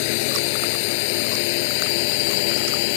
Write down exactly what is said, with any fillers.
(no speech)